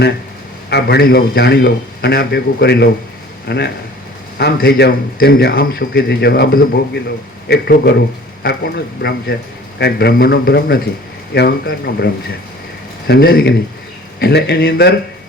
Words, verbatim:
અને આ ભણી લઉં, જાણી લઉં અને આ ભેગું કરી લઉં અને આમ થઈ જાઉં, તેમ જાઉં, આમ સુખી થઈ જાઉં, આ બધું ભોગવી લઉં, એકઠું કરું. આ કોનો ભ્રમ છે? કાંઈ બ્રહ્મનો ભ્રમ નથી, એ અહંકારનો ભ્રમ છે. સમજાય છે કે નહીં? એટલે એની અંદર